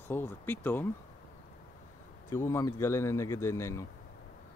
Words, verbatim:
חור, ופתאום תראו מה מתגלה לנגד עינינו.